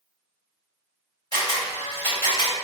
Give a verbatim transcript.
(no speech)